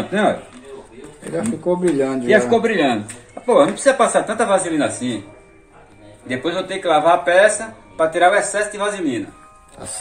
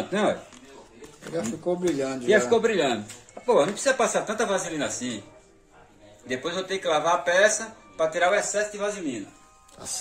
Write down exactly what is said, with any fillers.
Né? Ele já ficou brilhando. Já, já ficou brilhando. Pô, não precisa passar tanta vaselina assim. Depois eu vou ter que lavar a peça para tirar o excesso de vaselina.